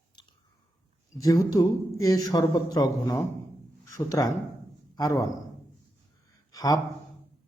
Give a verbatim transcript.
যেহেতু এ সর্বত্র ঘন, সুতরাং আর ওয়ান হাফ